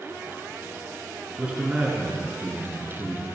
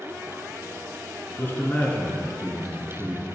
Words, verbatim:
Just imagine that being true.